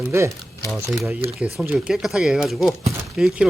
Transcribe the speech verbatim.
근데 어, 저희가 이렇게 손질을 깨끗하게 해가지고 일 킬로그램